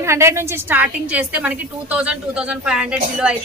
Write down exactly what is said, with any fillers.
hundred నుంచి starting చేస్తే మనకి two thousand two thousand five hundred below అయితే